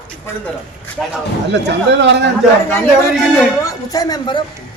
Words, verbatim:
അല്ല ചന്ദ്രൻ പറഞ്ഞ മെമ്പറും